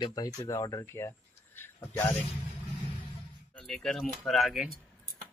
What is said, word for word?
भाई pizza order किया है, अब जा रहे हैं लेकर हम ऊपर आ गए।